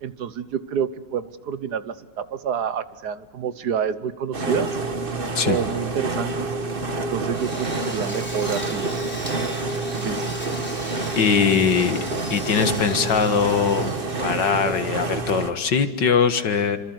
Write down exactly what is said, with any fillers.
Entonces yo creo que podemos coordinar las etapas a, a que sean como ciudades muy conocidas, sí, o muy interesantes. Entonces yo creo que sería mejor así. Sí. ¿Y, y tienes pensado parar y a ver todos los sitios? Eh,